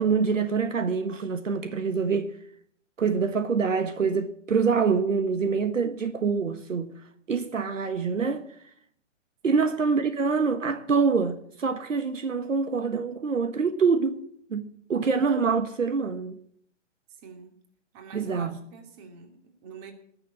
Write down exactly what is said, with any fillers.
no diretor acadêmico, nós estamos aqui para resolver coisa da faculdade, coisa para os alunos, ementa de curso, estágio, né? E nós estamos brigando à toa, só porque a gente não concorda um com o outro em tudo, o que é normal do ser humano. Sim. Ah, mas eu acho Bizarro. que assim, no meio